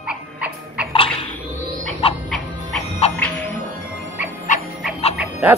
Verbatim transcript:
That's